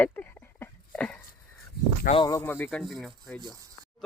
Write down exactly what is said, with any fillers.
ચાલો વ્લોગમાં બી કન્ટિન્યુ રહેજો.